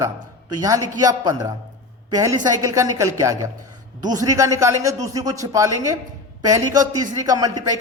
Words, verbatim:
था, तो यहां लिखिए आप पंद्रह। पहली साइकिल का निकल के आ गया, दूसरी का निकालेंगे, दूसरी को छिपा लेंगे, पहली का और तीसरी का मल्टीप्लाई